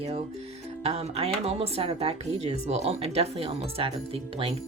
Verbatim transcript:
Um, I am almost out of back pages. Well, I'm definitely almost out of the blank